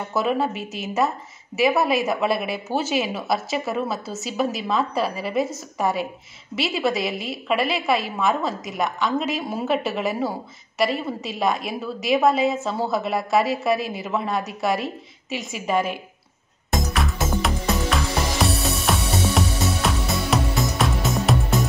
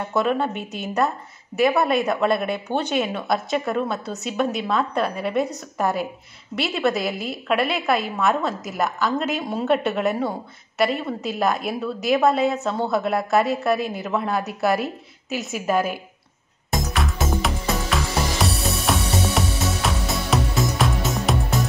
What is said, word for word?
Corona ಭೀತಿಯಿಂದ ದೇವಾಲಯದ ಒಳಗಡೆ ಪೂಜೆಯನ್ನು ಅರ್ಚಕರು ಮತ್ತು ಸಿಬ್ಬಂದಿ ಮಾತ್ರ ನೆರವೇರಿಸುತ್ತಾರೆ. ಬೀದಿ ಬದಿಯಲ್ಲಿ ಕಡಲೆಕಾಯಿ ಮಾರುವಂತಿಲ್ಲ, ಅಂಗಡಿ ಮುಂಗಟ್ಟುಗಳನ್ನು ತೆರೆಯುವಂತಿಲ್ಲ ಎಂದು ದೇವಾಲಯ ಸಮೂಹಗಳ ಕಾರ್ಯಕಾರಿ ನಿರ್ವಹಣಾಧಿಕಾರಿ ತಿಳಿಸಿದ್ದಾರೆ.